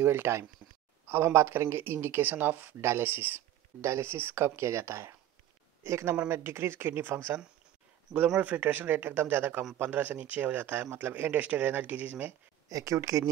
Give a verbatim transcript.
Dual time. अब हम बात करेंगे इंडिकेशन ऑफ डायलिसिस। डायलिसिस कब किया जाता है? एक नंबर में decrease kidney function, glomerular filtration rate एकदम ज़्यादा कम, पंद्रह से नीचे हो जाता है, मतलब एंड स्टेज रेनल डिजीज में, एक्यूट किडनी